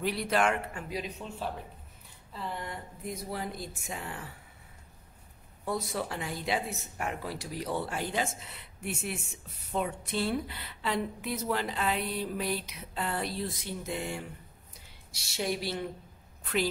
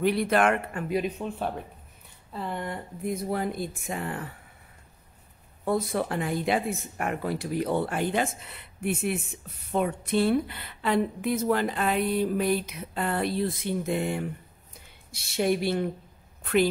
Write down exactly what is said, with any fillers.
really dark and beautiful fabric. Uh, this one, it's uh, also an Aida. These are going to be all Aidas. This is fourteen, and this one I made uh, using the shaving cream.